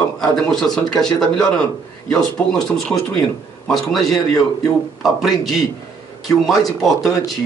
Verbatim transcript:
A demonstração de que a Caxias está melhorando. E aos poucos nós estamos construindo. Mas como na engenharia eu, eu aprendi que o mais importante